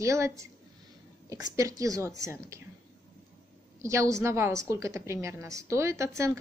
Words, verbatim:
сделать экспертизу оценки. Я узнавала, сколько это примерно стоит, оценка